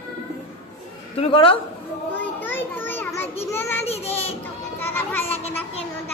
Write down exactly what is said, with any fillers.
তুমি করো।